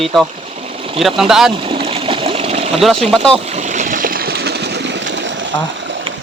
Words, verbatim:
Dito, hirap ng daan, madulas yung bato. Ah,